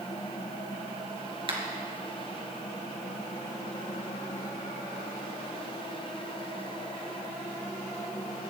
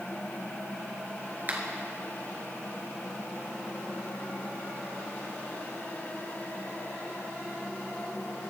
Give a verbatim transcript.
(no speech)